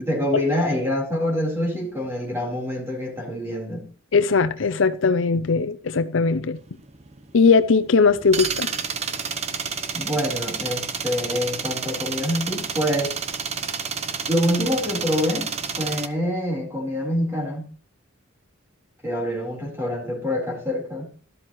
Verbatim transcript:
Se combina el gran sabor del sushi con el gran momento que estás viviendo. Esa, exactamente, exactamente. ¿Y a ti qué más te gusta? Bueno, este, en cuanto a comidas así, pues lo último que probé fue comida mexicana, que abrieron un restaurante por acá cerca.